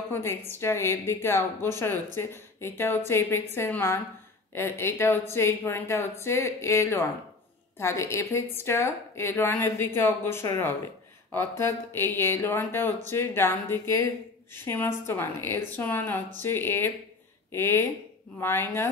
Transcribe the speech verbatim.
যখন এক্সটা এর দিকে অগ্রসর হচ্ছে, এটা হচ্ছে এফ এক্স এর মান, এটা হচ্ছে এই পয়েন্টটা হচ্ছে এল ওয়ান, তাহলে এফ এক্সটা এল ওয়ানের দিকে অগ্রসর হবে, অর্থাৎ এই এল ওয়ানটা হচ্ছে ডান দিকে সীমাস্থ মান, এল সমান হচ্ছে এফ এ মাইনাস